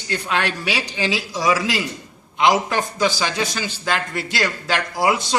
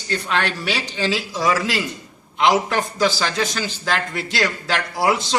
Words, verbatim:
if I make any earning out of the suggestions that we give, that also